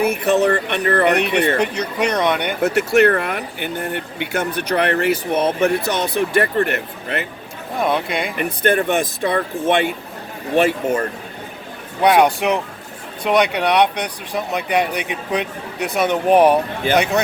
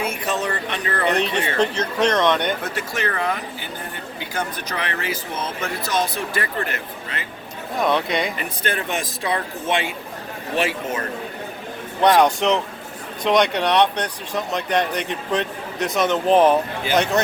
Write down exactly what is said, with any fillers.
Any color under our and you clear. Just put your clear on it. Put the clear on, and then it becomes a dry erase wall, but it's also decorative, right? Oh, okay. Instead of a stark white whiteboard. Wow, so so like an office or something like that, they could put this on the wall. Yeah. Like right